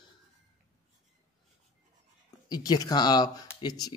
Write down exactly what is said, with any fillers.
कित आव